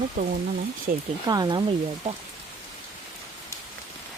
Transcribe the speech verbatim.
തോന്നണേ, ശരിക്കും കാണാൻ വയ്യ കേട്ടോ.